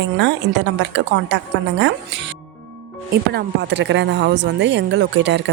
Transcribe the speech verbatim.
இந்த நம்பருக்கு காண்டாக்ட் பண்ணுங்கள். இப்போ நம்ம பார்த்துட்டு இருக்கிற அந்த ஹவுஸ் வந்து எங்கே லொக்கேட்டாக இருக்குது